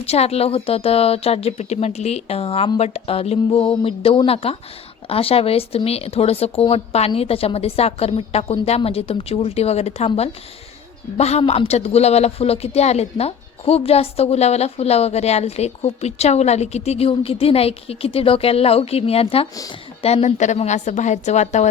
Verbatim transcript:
विचारलं होतं तर चॅट जी पी टी म्हटली आंबट लिंबू मीठ देऊ नका, अशा वेळेस तुम्ही थोडंसं कोमट पाणी त्याच्यामध्ये साखर मीठ टाकून द्या, म्हणजे तुमची उलटी वगैरे थांबल. पहा आमच्यात गुलाबाला फुलं किती आलेत ना, खूप जास्त गुलाबाला फुलं वगैरे आलते. खूप इच्छा उलाली किती घेऊन किती नाही, की किती डोक्याला लावू की मी आता. त्यानंतर मग असं बाहेरचं वातावरण